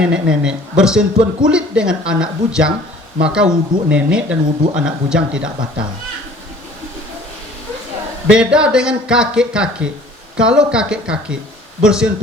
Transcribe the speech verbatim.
nenek-nenek bersentuhan kulit dengan anak bujang, maka wudhu nenek dan wudhu anak bujang tidak batal. Beda dengan kakek-kakek. Kalau kakek-kakek bersentuhan